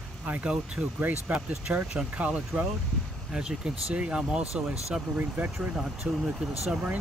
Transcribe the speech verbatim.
I go to Grace Baptist Church on College Road. As you can see, I'm also a submarine veteran on two nuclear submarines.